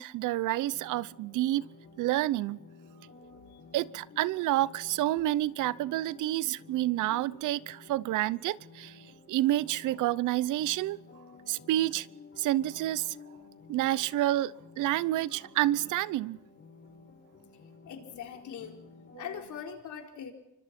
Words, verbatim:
the rise of deep learning. It unlocks so many capabilities we now take for granted: image recognition, speech synthesis, natural language understanding. Exactly. And the funny part is